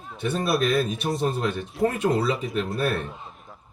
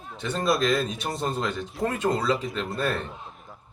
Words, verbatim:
제 생각엔 이청용 선수가 이제 폼이 좀 올랐기 때문에